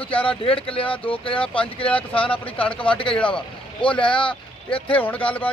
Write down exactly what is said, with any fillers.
ਵਿਚਾਰਾ ਡੇਢ ਕਿੱਲੇ ਵਾਲਾ, ਦੋ ਕਿੱਲੇ ਵਾਲਾ, ਪੰਜ ਕਿੱਲੇ ਵਾਲਾ ਕਿਸਾਨ ਆਪਣੀ ਕਣਕ ਵੱਢ ਕੇ ਜਿਹੜਾ ਵਾ ਉਹ ਲਿਆ ਇੱਥੇ ਹੁਣ ਗੱਲਬਾਤ